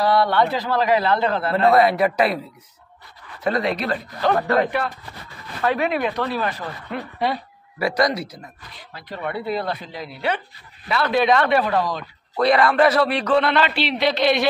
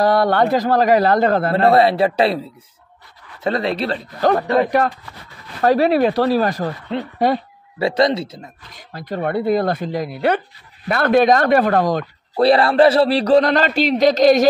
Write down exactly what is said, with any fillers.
लाल चश्मा लगाए लाल देखा था ना भाई अंजट्टा ही में चलो देगी बड़ी बच्चा आई भी नहीं बेतो नहीं मासो हैं बेतन दितना पंचर वाड़ी तो ये लसिल्ला नहीं दे डाक दे डाक दे फटाफट कोई आराम रे सो मिगो ना टीम ते कैसे